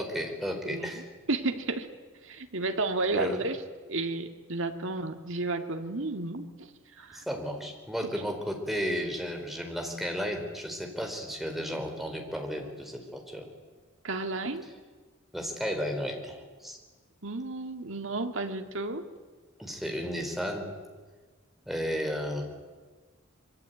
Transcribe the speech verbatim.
Ok, ok. Je vais t'envoyer Euh, l'adresse et j'attends, j'y vais comme. Ça marche. Moi, de mon côté, j'aime, j'aime la Skyline. Je ne sais pas si tu as déjà entendu parler de cette voiture. Caroline? La Skyline, oui. Hmm, non, pas du tout. C'est une Nissan et euh,